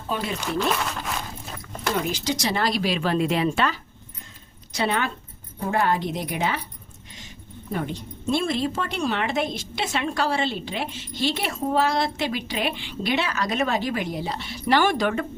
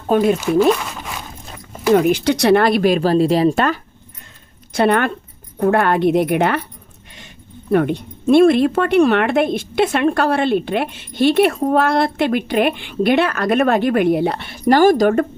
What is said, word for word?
ಹಾಕ್ಕೊಂಡಿರ್ತೀನಿ. ನೋಡಿ ಎಷ್ಟು ಚೆನ್ನಾಗಿ ಬೇರು ಬಂದಿದೆ ಅಂತ, ಚೆನ್ನಾಗಿ ಕೂಡ ಆಗಿದೆ ಗಿಡ. ನೋಡಿ, ನೀವು ರೀಪಾಟಿಂಗ್ ಮಾಡದೆ ಇಷ್ಟೇ ಸಣ್ಣ ಕವರಲ್ಲಿ ಇಟ್ಟರೆ ಹೀಗೆ ಹೂವಾಗತ್ತೆ ಬಿಟ್ಟರೆ ಗಿಡ ಅಗಲವಾಗಿ ಬೆಳೆಯಲ್ಲ. ನಾವು ದೊಡ್ಡ